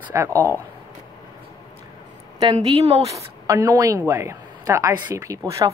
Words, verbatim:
at all. Then the most annoying way that I see people shuffle